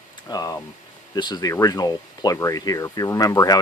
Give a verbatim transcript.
Um, this is the original plug right here. If you remember how